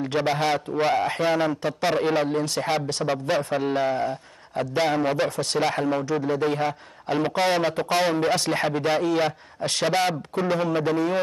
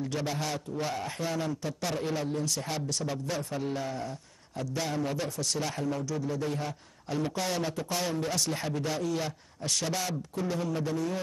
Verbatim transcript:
الجبهات، وأحيانا تضطر إلى الانسحاب بسبب ضعف الدعم وضعف السلاح الموجود لديها. المقاومة تقاوم بأسلحة بدائية، الشباب كلهم مدنيون